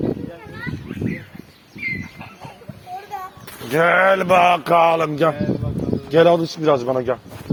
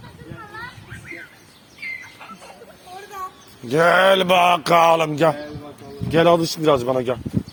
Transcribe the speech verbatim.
Gel bakalım gel. Gel al biraz bana gel.